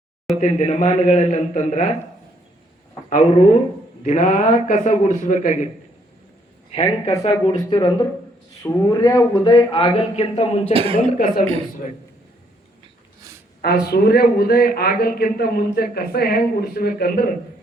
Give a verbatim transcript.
ಇವತ್ತಿನ ದಿನಮಾನಗಳಲ್ಲಿ ಅಂತಂದ್ರ ಅವರು ದಿನಾ ಕಸ ಗುಡಿಸ್ಬೇಕಾಗಿತ್ತು. ಹೆಂಗ್ ಕಸ ಗುಡಿಸ್ತೀರ ಅಂದ್ರ ಸೂರ್ಯ ಉದಯ ಆಗಲ್ಕಿಂತ ಮುಂಚೆ ಬಂದು ಕಸ ಗುಡಿಸ್ಬೇಕು. ಆ ಸೂರ್ಯ ಉದಯ ಆಗಲ್ಕಿಂತ ಮುಂಚೆ ಕಸ ಹೆಂಗ್ ಗುಡಿಸ್ಬೇಕಂದ್ರ